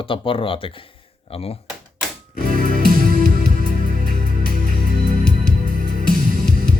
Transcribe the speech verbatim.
апаратик. А ну.